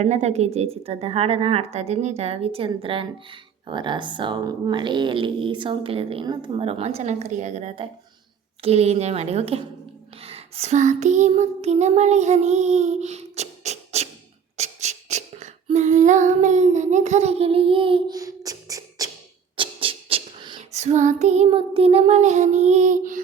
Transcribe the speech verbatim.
ಬಣ್ಣದ ಗೆಜ್ಜೆ ಚಿತ್ರದ ಹಾಡನ್ನು ಹಾಡ್ತಾ ಇದ್ದೀನಿ. ರವಿಚಂದ್ರನ್ ಅವರ ಸಾಂಗ್ ಮಳೆಯಲ್ಲಿ ಈ ಸಾಂಗ್ ಕೇಳಿದರೆ ಇನ್ನೂ ತುಂಬ ರೋಮಾಂಚನಕಾರಿಯಾಗಿರುತ್ತೆ. ಕೇಳಿ ಎಂಜಾಯ್ ಮಾಡಿ. ಓಕೆ. ಸ್ವಾತಿ ಮುತ್ತಿನ ಮಳೆ ಹನಿ ಚಿಕ್ ಚಿಕ್ ಚಿಕ್ ಚಿಕ್ ಚಿಕ್ ಚಿಕ್ ಮೆಲ್ಲ ಮೆಲ್ಲನೆ ಧರೆಗಿಳಿಯೇ ಚಿಕ್ ಚಿಕ್ ಚಿಕ್ ಚಿಕ್ ಚಿಕ್ ಚಿಕ್ ಸ್ವಾತಿ ಮುತ್ತಿನ ಮಳೆ ಹನಿಯೇ